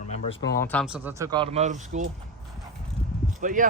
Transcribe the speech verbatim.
Remember, it's been a long time since I took automotive school. But yeah,